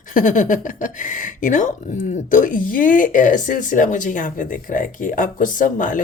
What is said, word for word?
you know तो ये अ, सिलसिला मुझे यहाँ पे दिख रहा है कि आपको सब मालूम